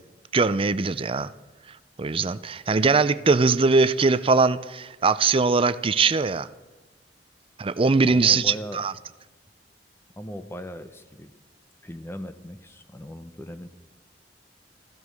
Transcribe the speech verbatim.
görmeyebilir ya. O yüzden. Yani genellikle hızlı ve öfkeli falan aksiyon olarak geçiyor ya. Hani Ama o on birincisi çıktı bayağı artık. ama o bayağı eski bir film ya, Mad Max. Hani onun dönemi